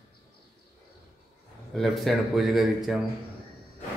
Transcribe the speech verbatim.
Left side పూజ గది ఇచ్చాము.